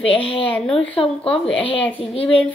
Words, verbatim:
Vỉa hè, nơi không có vỉa hè thì đi bên